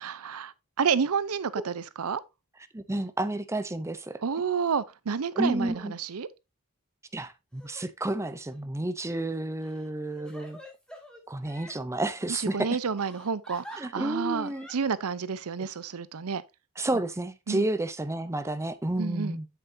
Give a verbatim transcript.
あれ、日本人の方ですか？うん、アメリカ人です。おお、何年くうらい前のん。話？いや、もうすっごい前ですよ。もうにじゅうごねん以上前でにじゅうごねん以すね。上前の香港。あうあ、ん。自由な感じですよね、そうするとね。そうですね、うん。自由でしたね、まだね。ううんうん。ん。